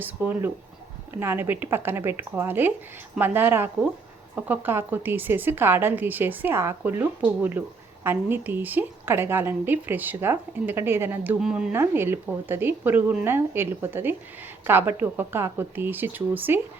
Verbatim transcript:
స్పూన్లు నానబెట్టి పక్కన పెట్టుకోవాలి. మందార ఆకు ఒక్కొక్క ఆకు తీసేసి కాడలు తీసేసి ఆకులు పువ్వులు అన్నీ తీసి కడగాలండి ఫ్రెష్గా. ఎందుకంటే ఏదైనా దుమ్మున్నా వెళ్ళిపోతుంది, పురుగున్నా వెళ్ళిపోతుంది. కాబట్టి ఒక్కొక్క ఆకు తీసి చూసి